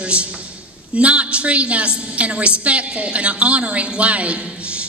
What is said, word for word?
not treating us in a respectful and an honoring way.